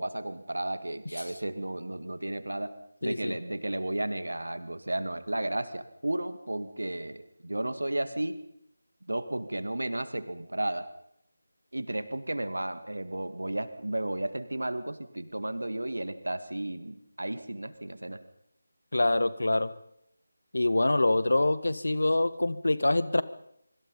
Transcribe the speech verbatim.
pasa con Prada, que, que a veces no, no, no tiene plata, de, sí, que sí. Le, de que le voy a negar algo. O sea, no es la gracia. Uno, porque yo no soy así. Dos, porque no me nace con Prada. Y tres, porque me, va, eh, voy, a, me voy a sentir maluco si estoy tomando yo y él está así, ahí sin nada, sin hacer nada. Claro, claro. Y bueno, lo otro que sí veo complicado es el trabajo.